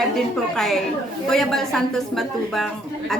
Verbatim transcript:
din po kay Kuya Bal Santos Matubang at